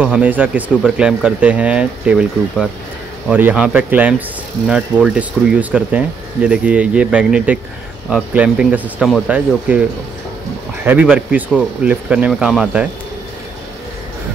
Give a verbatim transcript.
तो हमेशा किसके ऊपर क्लैंप करते हैं, टेबल के ऊपर। और यहाँ पे clamps nut bolt screw use करते हैं। ये देखिए ये मैग्नेटिक क्लैंपिंग का सिस्टम होता है जो कि हैवी वर्क पीस को लिफ्ट करने में काम आता है।